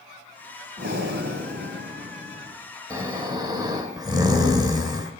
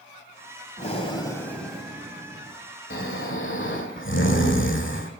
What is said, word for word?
(no speech)